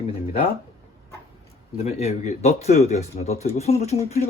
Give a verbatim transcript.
됩니다. 그다음에 예, 여기 너트 되어 있습니다. 너트 이거 손으로 충분히 풀리거든요.